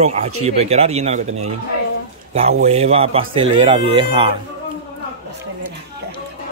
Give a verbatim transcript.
Ah, chico, pero que era harina lo que tenía ahí. La hueva pastelera vieja.